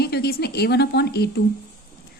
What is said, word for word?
क्योंकि इसमें ए one upon A to